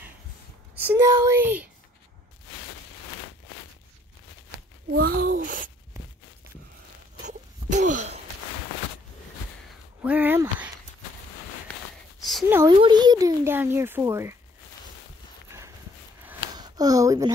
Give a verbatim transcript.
Snowy! Whoa! Where am I? Snowy, what are you doing down here for? Oh, we've been